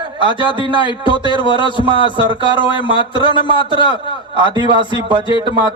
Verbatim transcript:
આઝાદીના ઇઠ્ઠોતેર વર્ષમાં સરકારોએ માત્ર ને માત્ર આદિવાસી બજેટમાં